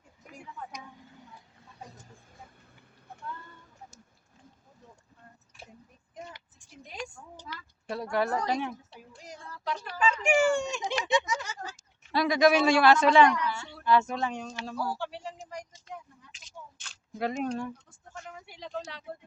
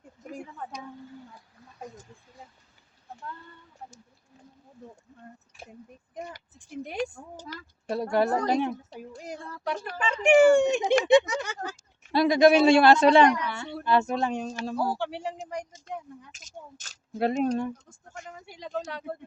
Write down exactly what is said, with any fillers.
Hindi na kadang nakayubi sila. Aba, makalibre ko naman mo do. sixteen days ka. sixteen days? Oo. Galagala ka na. Party-party! Ang gagawin mo yung aso lang? Aso lang yung ano mo? Oo, kami lang ni Milo dyan. Ang aso ko. Galing, no? Gusto ko naman sa ilagaw-lagaw.